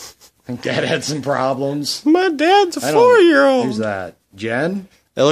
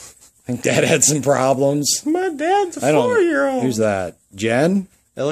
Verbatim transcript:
I think Dad had some problems. My dad's a four-year-old. Who's that? Jen?